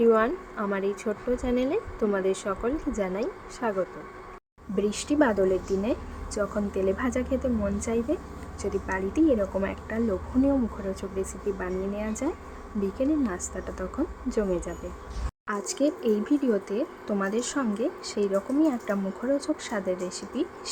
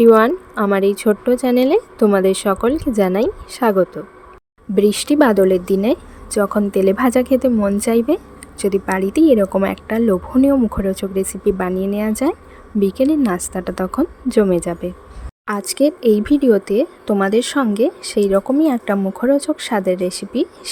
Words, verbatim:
Everyone, আমার এই ছোট্ট চ্যানেলে তোমাদের সকলকে জানাই স্বাগত। বৃষ্টি বাদলের দিনে যখন তেলে ভাজা খেতে মন চাইবে, যদি বাড়িতেই এরকম একটা লোভনীয় মুখরোচক রেসিপি বানিয়ে নেওয়া যায়, বিকেলের নাস্তাটা তখন জমে যাবে। আজকের এই ভিডিওতে তোমাদের সঙ্গে সেই রকমই একটা মুখরোচক স্বাদের রেসিপি